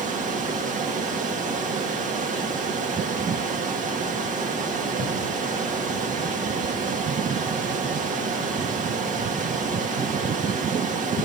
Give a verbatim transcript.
(no speech)